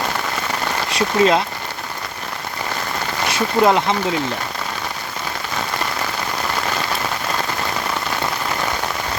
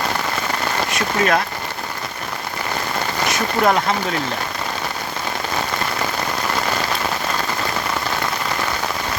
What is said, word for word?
শুকরিয়া, শুকুর আলহামদুলিল্লাহ।